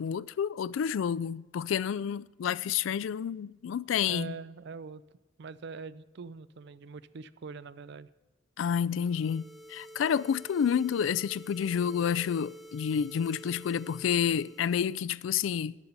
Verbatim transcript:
Outro, outro jogo. Porque não, Life is Strange não, não tem. É, é outro. Mas é, é de turno também, de múltipla escolha, na verdade. Ah, entendi. Cara, eu curto muito esse tipo de jogo, eu acho, de, de múltipla escolha, porque é meio que, tipo assim.